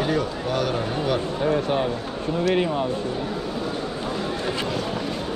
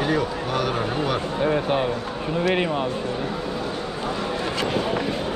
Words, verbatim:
Yok, bazılarının var. Evet abi. Şunu vereyim abi şöyle.